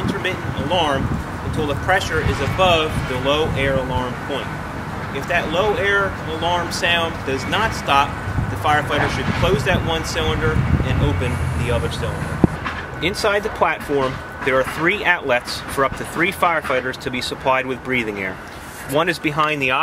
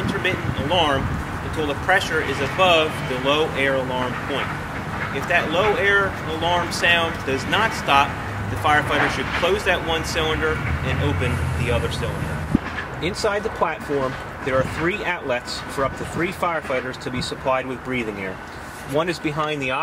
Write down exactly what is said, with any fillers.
intermittent alarm until the pressure is above the low air alarm point. If that low air alarm sound does not stop, the firefighter should close that one cylinder and open the other cylinder. Inside the platform, there are three outlets for up to three firefighters to be supplied with breathing air. One is behind the